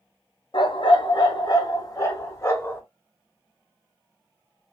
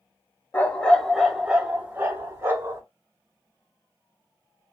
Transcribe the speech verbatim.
(no speech)